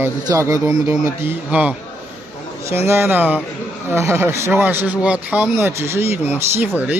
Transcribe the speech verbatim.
这价格多么多么低哈！现在呢，呃，实话实说，他们呢只是一种吸粉的。